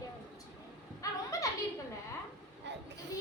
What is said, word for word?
நான் ரொம்ப தள்ளி இருக்கல